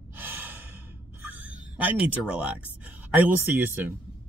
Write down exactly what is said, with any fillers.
I need to relax. I will see you soon.